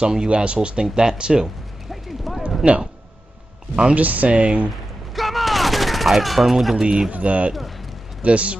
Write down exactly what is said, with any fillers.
some of you assholes think that too. No. I'm just saying I firmly believe that this